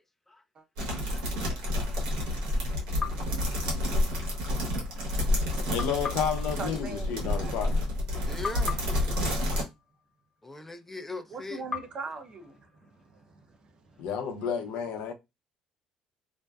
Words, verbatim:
They lower common up too with shit on the spot. Yeah. When they get upset. What you want me to call you? Yeah, I'm a black man, ain't